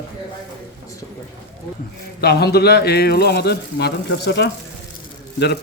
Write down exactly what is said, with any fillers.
তো আলহামদুলিল্লাহ এই হলো আমাদের মাটন ক্যাপসাটা, যেটা